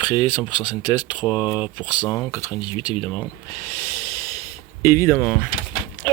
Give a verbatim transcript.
prêt, cent pour cent synthèse, trois pour cent, quatre-vingt-dix-huit évidemment. Évidemment.